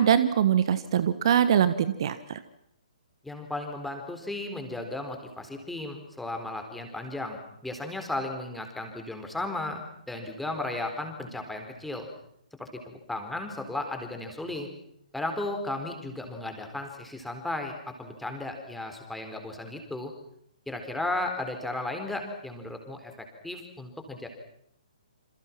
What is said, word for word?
dan komunikasi terbuka dalam tim teater. Yang paling membantu sih menjaga motivasi tim selama latihan panjang. Biasanya saling mengingatkan tujuan bersama dan juga merayakan pencapaian kecil, seperti tepuk tangan setelah adegan yang sulit. Kadang tuh kami juga mengadakan sesi santai atau bercanda ya supaya nggak bosan gitu. Kira-kira ada cara lain nggak yang menurutmu efektif untuk ngejaga